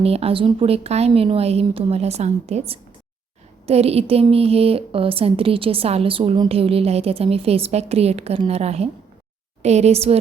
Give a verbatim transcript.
आणि अजून पुढे काय मेनू आहे हे मी तुम्हाला सांगतेच. तर इथे मी हे संत्रीचे साल सोलून ठेवलेले आहे, त्याचा मी फेस पॅक क्रिएट करणार आहे. टेरेसवर